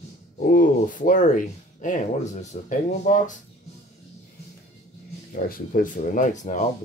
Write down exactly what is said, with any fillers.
Ooh, Flurry. Man, what is this, a Penguin box? Actually plays for the Knights now.